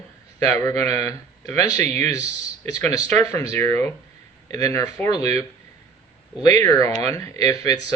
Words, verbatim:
that we're going to eventually use. It's going to start from zero, and then our for loop later on, if it's